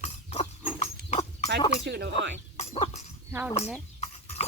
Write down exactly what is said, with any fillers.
ใครคือชื่อน้องอ้อยเท่านั้นแหละ